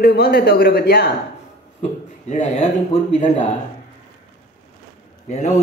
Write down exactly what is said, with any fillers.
இது மோந்த தோக்குற பத்தியா இல்லடா எல்லாத்தையும் பொறுப்பி தான்டா. ஏன்னா